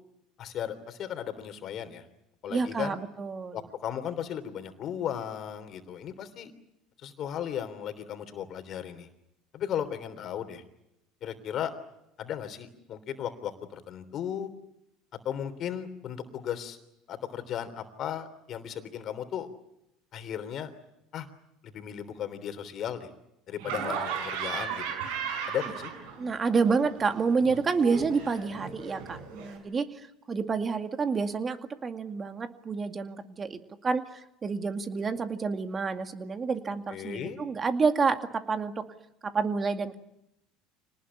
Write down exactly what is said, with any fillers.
pasti ada pasti akan ada penyesuaian ya, Iya, apalagi Kak, kan betul. waktu kamu kan pasti lebih banyak luang gitu, ini pasti sesuatu hal yang lagi kamu coba pelajari nih. Tapi kalau pengen tahu deh, kira-kira ada nggak sih mungkin waktu-waktu tertentu atau mungkin bentuk tugas atau kerjaan apa yang bisa bikin kamu tuh akhirnya, "Ah, lebih milih buka media sosial deh daripada ngelanjutin kerjaan," gitu. Ada nggak sih? Nah, ada banget, Kak, momennya itu kan biasanya di pagi hari ya, Kak. Nah, jadi kalau di pagi hari itu kan biasanya aku tuh pengen banget punya jam kerja itu kan dari jam sembilan sampai jam lima. Nah, sebenarnya dari kantor Oke. sendiri tuh nggak ada, Kak, tetapan untuk kapan mulai dan